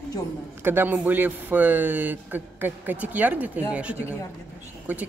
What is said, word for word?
Темная. Когда мы были в Котик-Ярде, ты имеешь в виду? Да, Котик-Ярде, точно.